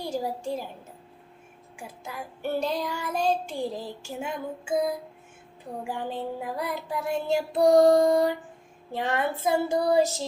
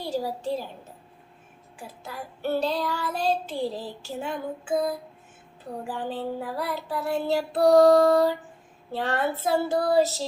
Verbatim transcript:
ഇരുപത്തിരണ്ട്. കർത്താവിൻ്റെ ആലയത്തിലേക്ക് നമുക്ക് പോകാമെന്നവർ പറഞ്ഞപ്പോൾ ഞാൻ സന്തോഷി